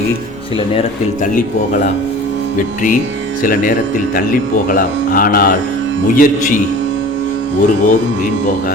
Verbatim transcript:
சில நேரத்தில் தள்ளி போகலாம், வெற்றி சில நேரத்தில் தள்ளி போகலாம். ஆனால் முயற்சி ஒருபோதும் வீண் போகாது.